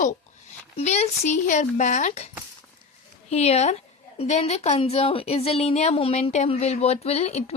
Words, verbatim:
So we'll see here back here. Then the conserve is the linear momentum will what will it will